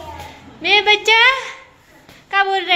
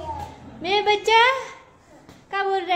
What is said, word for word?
मेरे बच्चा क्या बोल रहे